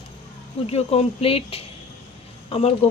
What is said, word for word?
পুজো complete. আমার